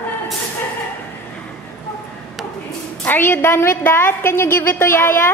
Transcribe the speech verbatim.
Are you done with that? Can you give it to Yaya?